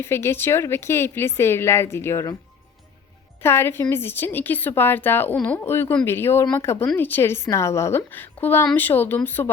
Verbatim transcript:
tarife geçiyor ve keyifli seyirler diliyorum. Tarifimiz için iki su bardağı unu uygun bir yoğurma kabının içerisine alalım. Kullanmış olduğum su